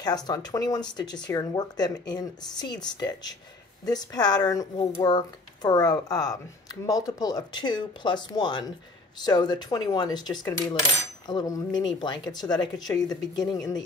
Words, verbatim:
cast on twenty-one stitches here and work them in seed stitch. This pattern will work for a um, multiple of two plus one. So the twenty-one is just going to be a little, a little mini blanket so that I could show you the beginning and the